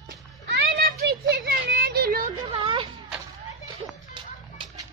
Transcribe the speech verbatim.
आना पीछे चले दूल्हों के पास।